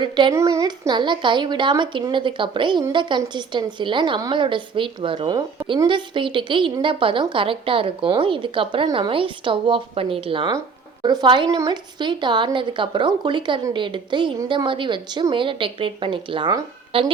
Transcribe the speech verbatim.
ஒரு ten minutes நல்லா கைவிடாமல் கிண்ணதுக்கப்புறம் இந்த கன்சிஸ்டன்சியில் நம்மளோட ஸ்வீட் வரும். இந்த ஸ்வீட்டுக்கு இந்த பதம் கரெக்டாக இருக்கும். இதுக்கப்புறம் நம்ம ஸ்டவ் ஆஃப் பண்ணிடலாம். ஒரு ஃபைவ் நிமிட்ஸ் ஸ்வீட் ஆறுனதுக்கப்புறம் குழிக்கரண்டி எடுத்து இந்த மாதிரி வச்சு மேலே டெக்கரேட் பண்ணிக்கலாம்.